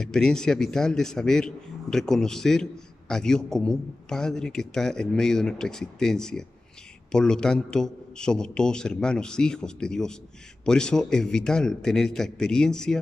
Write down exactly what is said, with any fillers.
La experiencia vital de saber reconocer a Dios como un Padre que está en medio de nuestra existencia. Por lo tanto, somos todos hermanos, hijos de Dios. Por eso es vital tener esta experiencia